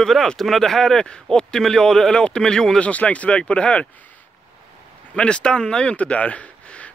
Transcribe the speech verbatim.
överallt. Jag menar, det här är åttio miljarder eller åttio miljoner som slängs iväg på det här. Men det stannar ju inte där.